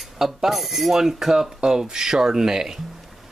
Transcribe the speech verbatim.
about one cup of Chardonnay.